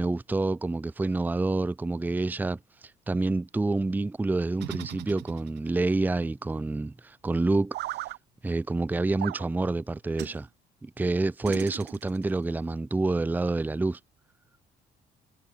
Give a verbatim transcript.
me gustó, como que fue innovador, como que ella también tuvo un vínculo desde un principio con Leia y con, con Luke, eh, como que había mucho amor de parte de ella, y que fue eso justamente lo que la mantuvo del lado de la luz.